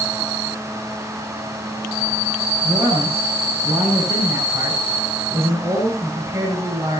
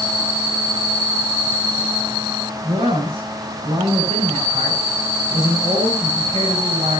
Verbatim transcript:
Below, along within that part, is an old and comparatively large